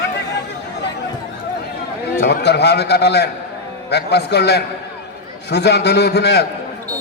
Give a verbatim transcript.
চমৎকার ভাবে কাটালেন, ব্যাক পাস করলেন সুজন দলীয় অধিনায়ক।